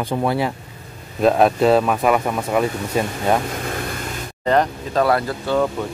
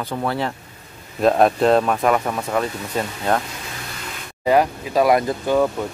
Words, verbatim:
semuanya, nggak ada masalah sama sekali di mesin ya. Ya, kita lanjut ke bodi.